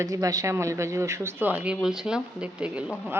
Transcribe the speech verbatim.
বাসায় মলিবাজি অসুস্থ, আগেই বলছিলাম, দেখতে গেল।